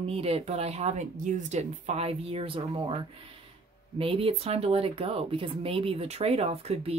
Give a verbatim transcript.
need it, but I haven't used it in five years or more. Maybe it's time to let it go, because maybe the trade-off could be